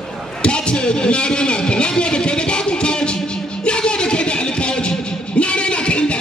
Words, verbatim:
ka ce na rena ka na gode kai da babu kawaji na gode kai da alkawaji na rena ka inda